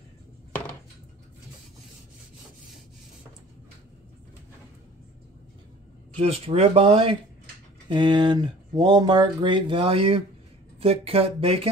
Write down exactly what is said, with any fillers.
Just ribeye and Walmart Great Value thick cut bacon.